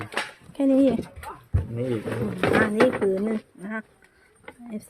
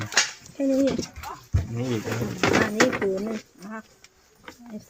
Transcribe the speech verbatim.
แค่นี้นี่อีกอันนี้ผืนนึงนะคะเอฟ